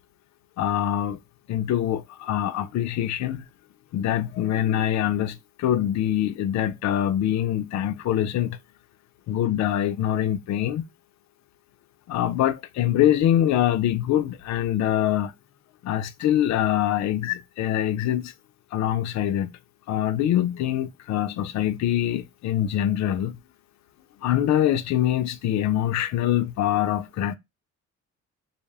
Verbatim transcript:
uh, into uh, appreciation. That when I understood the that uh, being thankful isn't good uh, ignoring pain, uh, but embracing uh, the good and uh, uh, still uh, ex- uh, exists alongside it. Uh, do you think uh, society in general underestimates the emotional power of gratitude?